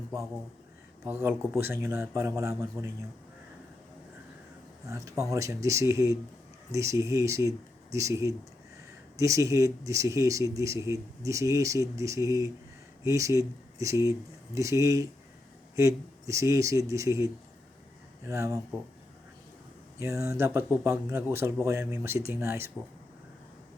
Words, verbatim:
po ako. Pakakal ko po sa inyo lahat para malaman po ninyo. At pangorasyon, disihid, disihisid, disihid. Disihid, disihisid, disihid. Disihisid, disihisid, disihid. Disihid, disihisid, disihid. Yan naman po. Yung dapat po pag nag-uusal po kayo may masiting nais po.